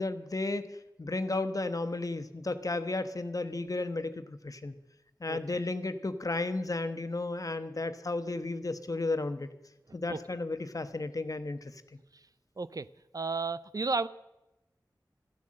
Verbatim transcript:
that they bring out the anomalies, the caveats in the legal and medical profession, and they Okay. link it to crimes, and you know, and that's how they weave their stories around it. So that's kind Okay. of very fascinating and interesting. Okay. Uh, you know, I